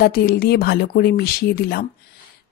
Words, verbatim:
তেল দিয়ে ভালো করে মিশিয়ে দিলাম।